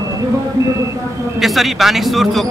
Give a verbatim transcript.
त्यसरी बानेश्वर चोक